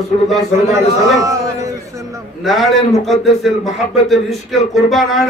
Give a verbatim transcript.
रसूलुल्लाह सल्लल्लाहु अलैहि वसल्लम नाल मुक़द्दस अल मोहब्बत अल इश्क अल कुर्बान